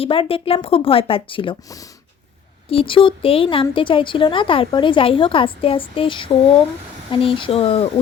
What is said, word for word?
এবার দেখলাম খুব ভয় পাচ্ছিল, কিছুতেই নামতে চাইছিল না। তারপরে যাই হোক আস্তে আস্তে সোম মানে